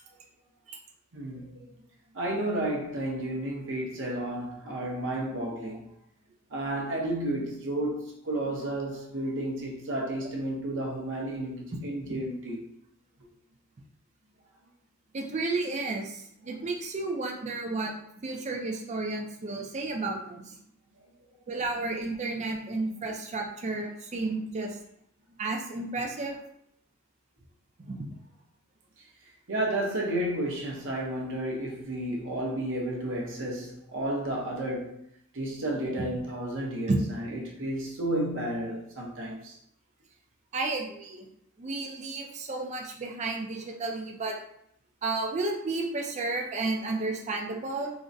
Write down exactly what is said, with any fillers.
I know, right? The engineering feats alone are mind boggling. And adequate roads, colossal buildings, it's a testament to the human in- ingenuity. It really is. It makes you wonder what future historians will say about us. Will our internet infrastructure seem just as impressive? Yeah, that's a great question. So I wonder if we all be able to access all the other digital data in thousand years, and it feels so impaired sometimes. I agree. We leave so much behind digitally, but uh, will it be preserved and understandable?